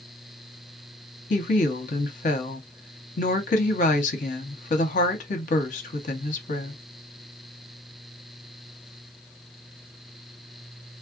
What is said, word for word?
He reeled and fell, nor could he rise again, for the heart had burst within his breast.